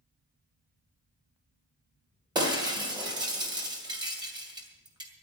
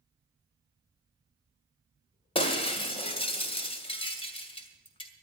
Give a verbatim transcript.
(no speech)